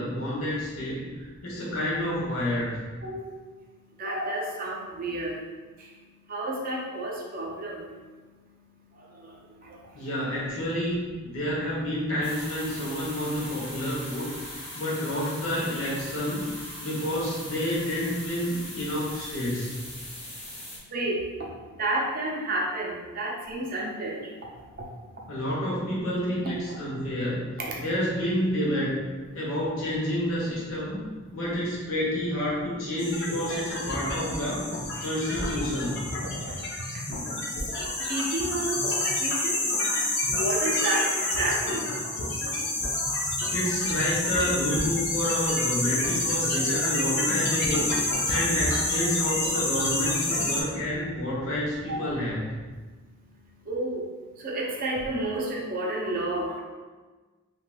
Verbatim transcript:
on that state, it's a kind of wired. That does sound weird. How's that caused problem? Yeah, actually, there have been times when someone was a popular vote but lost the election because they didn't win enough states. Wait, that can happen. That seems unfair. A lot of people think it's unfair. There's been debate about changing the system, but it's pretty hard to change because it's a part of the constitution. Speaking of constitution, what is that exactly? It's like a rule book for our government. It was written a long time ago and explains how the government should work and what rights people have. Oh, so it's like the most important law.